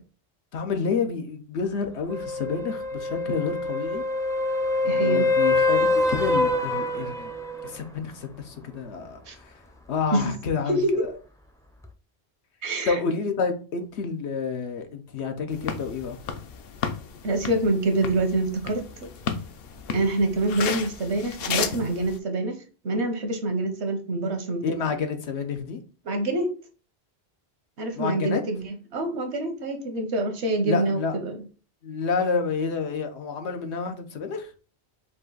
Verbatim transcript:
طعم اللية بي- بيظهر قوي في السبانخ بشكل غير طبيعي، دي حقيقة. وبيخلي كده ال... ال... ال... السبانخ ذات نفسه كده، اه كده عامل كده. طب قولي لي، طيب انت ال... انت هتاكلي كبده وايه بقى؟ لا سيبك من كده دلوقتي، انا افتكرت. يعني احنا كمان بنعمل السبانخ بس معجنات سبانخ، مع ان انا ما بحبش معجنات سبانخ من بره عشان ايه بتبقى معجنات سبانخ دي؟ معجنات. عارف معجنات معجنات؟ الجبن؟ اه معجنات عادي اللي بتبقى محشية لا جبنة لا وبتبقى. لا لا، ايه ده، ايه هم عملوا منها واحده بسبانخ؟